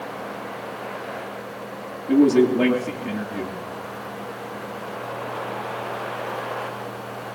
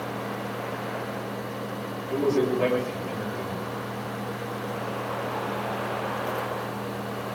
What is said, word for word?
It was a lengthy interview.